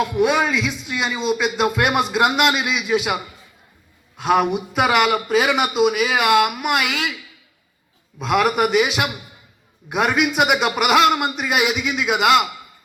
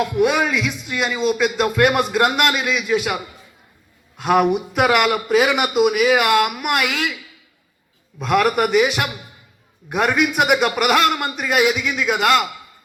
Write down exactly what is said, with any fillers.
Of world history అని ఓ పెద్ద famous గ్రంథాన్ని రిలీజ్ చేశారు. ఆ ఉత్తరాల ప్రేరణతోనే ఆ అమ్మాయి భారతదేశం గర్వించదగ్గ ప్రధానమంత్రిగా ఎదిగింది కదా.